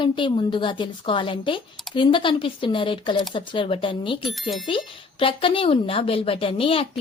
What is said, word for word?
కంటే ముందుగా తెలుసుకోవాలంటే క్రింద కనిపిస్తున్న రెడ్ కలర్ సబ్స్క్రైబ్ బటన్ ని క్లిక్ చేసి ప్రక్కనే ఉన్న బెల్ బటన్ ని యాక్టివేట్